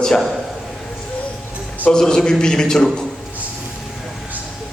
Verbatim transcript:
Хто зрозумів, підніміть руку.